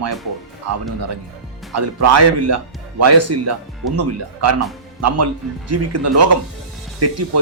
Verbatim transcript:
യപ്പോൾ അവനൊന്നിറങ്ങി. അതിൽ പ്രായമില്ല, വയസ്സില്ല, ഒന്നുമില്ല. കാരണം നമ്മൾ ജീവിക്കുന്ന ലോകം തെറ്റിപ്പോയി